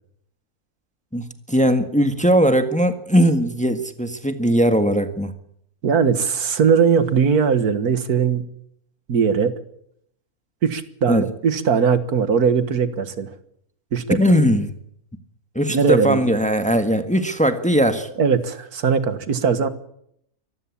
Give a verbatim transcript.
Yani ülke olarak mı ye- spesifik bir yer olarak mı? Yani sınırın yok. Dünya üzerinde istediğin bir yere üç tane, Evet. üç tane hakkın var. Oraya götürecekler seni. Üç defa. Üç defa Nereye? mı? He, he, yani üç farklı yer. Evet, sana kalmış. İstersen